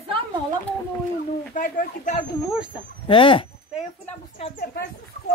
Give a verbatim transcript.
Mão, lá no, no, no guardador que dá do Mursa. É. Daí eu fui lá buscar, parece